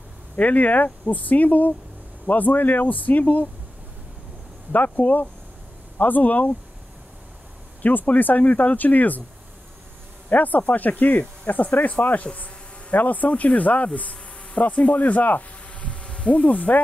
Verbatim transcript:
ele é o símbolo, o azul ele é o símbolo da cor azulão que os policiais militares utilizam. Essa faixa aqui, essas três faixas, elas são utilizadas para simbolizar um dos